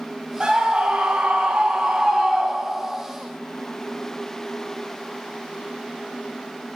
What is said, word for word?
(no speech)